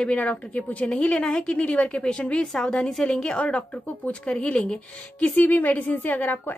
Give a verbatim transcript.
बिना डॉक्टर के पूछे नहीं लेना है। किडनी लीवर के पेशेंट भी सावधानी से लेंगे और डॉक्टर को पूछ कर ही लेंगे। किसी भी मेडिसिन से अगर आपको